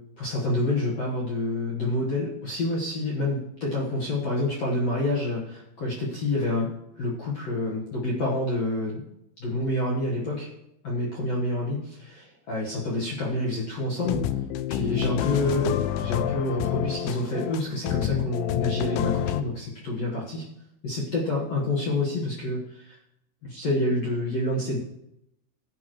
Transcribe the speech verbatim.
Pour certains domaines, je veux pas avoir de de modèle. Aussi, ouais, si, même peut-être inconscient. Par exemple, tu parles de mariage, heu, quand j'étais petit, il y avait un le couple, heu, donc les parents de de mon meilleur ami à l'époque, un de mes premiers meilleurs amis, heu, ils s'entendaient super bien, ils faisaient tout ensemble. Puis j'ai un peu j'ai un peu reproduit ce qu'ils ont fait eux, parce que c'est comme ça qu'on agit avec ma copine, donc c'est plutôt bien parti. Mais c'est peut-être in inconscient aussi parce que, tu sais, il y a eu de il y a eu un de ces